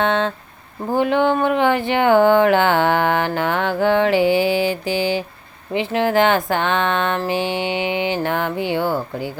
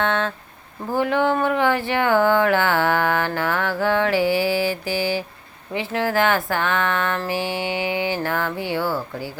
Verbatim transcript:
भूलो मृगजळा नागळे ते विष्णुदासा मे नाभियो कडी